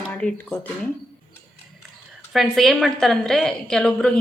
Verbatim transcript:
ಮಾಡಿ ಇಟ್ಕೋತೀನಿ. ಫ್ರೆಂಡ್ಸ್ ಏನು ಮಾಡ್ತಾರಂದರೆ ಕೆಲವೊಬ್ಬರು